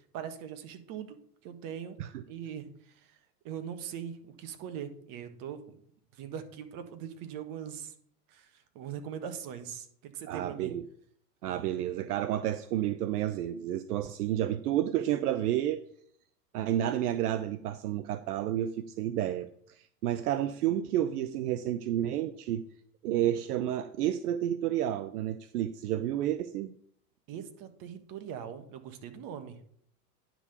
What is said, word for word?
Parece que eu já assisti tudo que eu tenho e eu não sei o que escolher. E eu tô vindo aqui para poder te pedir algumas, algumas recomendações. O que que você tem Ah, para mim? be... ah, beleza. Cara, acontece comigo também às vezes. Às vezes estou assim, já vi tudo que eu tinha para ver, aí nada me agrada ali passando no catálogo e eu fico sem ideia. Mas, cara, um filme que eu vi assim recentemente é, chama Extraterritorial, na Netflix. Você já viu esse? Extraterritorial. Eu gostei do nome.